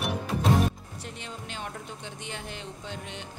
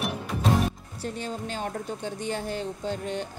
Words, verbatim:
चलिए अब हमने ऑर्डर तो कर दिया है। ऊपर